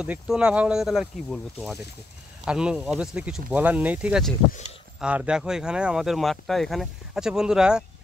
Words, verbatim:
দেখতেও না ভালো লাগে তাহলে আর কী বলবো তোমাদেরকে, আর অবভিয়াসলি কিছু বলার নেই, ঠিক আছে। আর দেখো এখানে আমাদের মাঠটা এখানে। আচ্ছা বন্ধুরা,